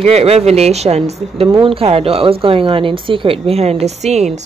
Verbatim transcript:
Great revelations, the moon card, what was going on in secret behind the scenes.